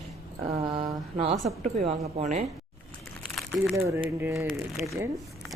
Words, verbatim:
நான் ஆசைப்பட்டு போய் வாங்க போனேன். இதில் ஒரு ரெண்டு டஜன்